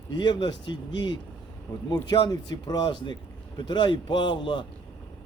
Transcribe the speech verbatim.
Є в нас ці дні, от Мовчанівці праздник, Петра і Павла,